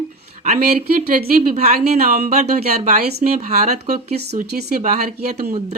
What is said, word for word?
अमेरिकी ट्रेजरी विभाग ने नवंबर दो हज़ार बाईस में भारत को किस सूची से बाहर किया? तो मुद्रा